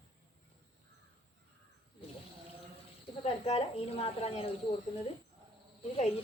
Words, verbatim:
ഇപ്പോൾ തൽക്കാലം ഇതിന് മാത്രമാണ് ഞാൻ ഒഴിച്ച് കൊടുക്കുന്നത്. ഇത് കഴിഞ്ഞിട്ട്